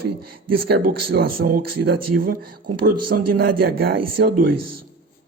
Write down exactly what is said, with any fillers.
descarboxilação oxidativa com produção de N A D H e C O dois.